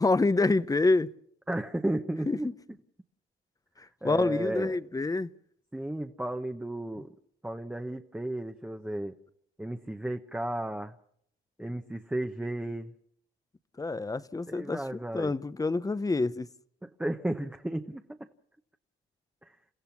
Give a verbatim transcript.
Paulinho do R P. Paulinho é... do R P. Sim, Paulinho do... Paulinho do R P, deixa eu ver. M C V K, M C C G. É, acho que você tem tá chutando, porque eu nunca vi esses. Tem, tem.